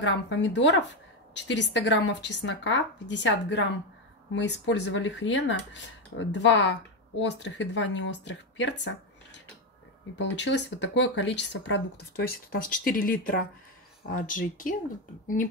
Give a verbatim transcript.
грамм помидоров, четыреста граммов чеснока, пятьдесят грамм мы использовали хрена, два острых и два неострых перца. И получилось вот такое количество продуктов. То есть это у нас четыре литра аджики.